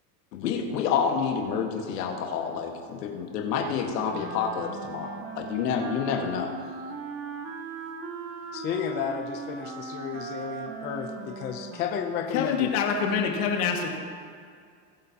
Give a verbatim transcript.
We we all need emergency alcohol. Like there, there might be a zombie apocalypse tomorrow. Like you never you never know. Speaking of that, I just finished the series Alien Earth because Kevin recommended. Kevin did not recommend it. Kevin asked it.